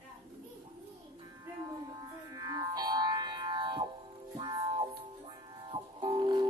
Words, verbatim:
(no speech)